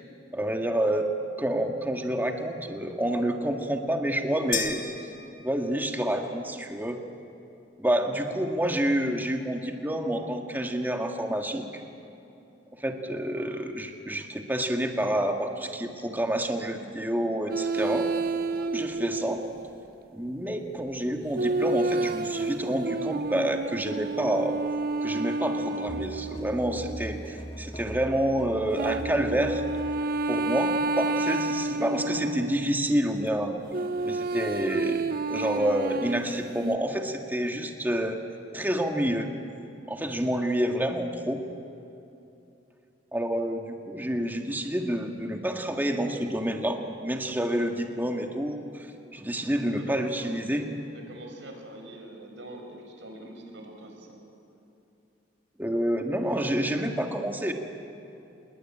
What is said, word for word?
À vrai dire, heu, quand quand je le raconte, heu, on ne comprend pas mes choix, mais vas-y, je te le raconte si tu veux. Bah, du coup, moi, j'ai eu j'ai eu mon diplôme en tant qu'ingénieur informatique. En fait, heu, j j'étais passionné par par tout ce qui est programmation jeux vidéo et cetera. J'ai fait ça, mais quand j'ai eu mon diplôme, en fait, je me suis vite rendu compte, bah, que j'aimais pas que j'aimais pas programmer. C'est vraiment, c'était c'était vraiment, heu, un calvaire pour moi. Pas c'est c'est pas parce que c'était difficile ou bien mais c'était genre, heu, inaccessible pour moi. En fait, c'était juste, heu, très ennuyeux. En fait, je m'ennuyais vraiment trop. Alors, heu, du coup, j'ai j'ai décidé de de ne pas travailler dans ce domaine-là, même si j'avais le diplôme et tout, j'ai décidé de ne pas l'utiliser. T'as commencé à travailler euh, là-dedans et puis tu t'es rendu compte que c'était pas pour toi, c'est ça? Heu, non, non, j'ai j'ai même pas commencé.